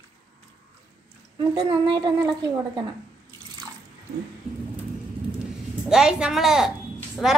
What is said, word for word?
എന്നിട്ട് നന്നായിട്ടൊന്ന് ഇളക്കി കൊടുക്കണം. ഗൈസ് നമ്മൾ